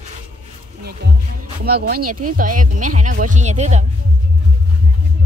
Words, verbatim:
Nhà chỗ. Cũng mà gọi nhà thứ tội em cũng mấy hai nó gọi chi nhà thứ tội.